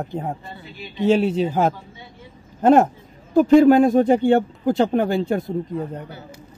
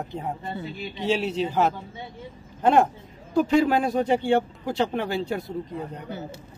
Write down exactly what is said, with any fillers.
के हाथ कि ये लीजिए हाथ, है ना। तो फिर मैंने सोचा कि अब कुछ अपना वेंचर शुरू किया जाएगा।